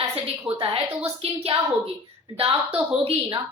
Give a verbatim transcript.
Acidic होता है तो वो स्किन क्या होगी, डार्क तो होगी ही ना।